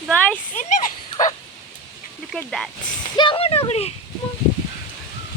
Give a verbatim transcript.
Guys, look at that.